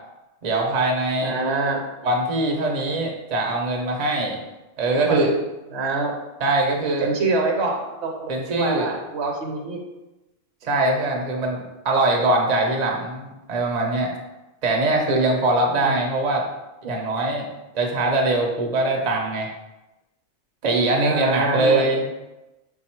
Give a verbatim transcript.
เดี๋ยวภายในวันที่เท่านี้จะเอาเงินมาให้เออก็คือใช่ก็คือเป็นชื่อเอาไว้ก่อนตรงเป็นชื่อกูเอาชิ้นนี้ใช่เพื่อนคือมันอร่อยก่อนจ่ายทีหลังอะไรประมาณเนี้ยแต่เนี้ยคือยังพอรับได้เพราะว่าอย่างน้อยจะช้าจะเร็วกูก็ได้ตังค์ไงแต่อีกอันนึงเนี่ยหนักเลย